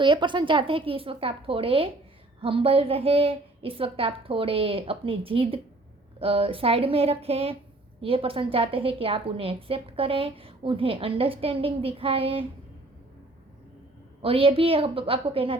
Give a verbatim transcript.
तो ये पर्सन चाहते हैं कि इस वक्त आप थोड़े हम्बल रहे, इस वक्त आप थोड़े अपनी जिद साइड में रखें। ये पर्सन चाहते हैं कि आप उन्हें एक्सेप्ट करें, उन्हें अंडरस्टैंडिंग दिखाएं। और ये भी आपको कहना